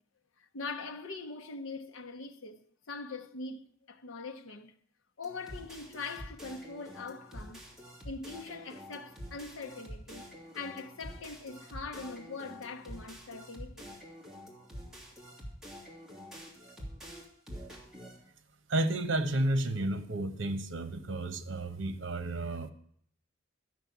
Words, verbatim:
Not every emotion needs analysis, some just need acknowledgement. Overthinking tries to control outcomes, intuition accepts uncertainty, and acceptance is hard in a world that demands certainty. I think our generation, you know, overthinks uh, because uh, we are uh,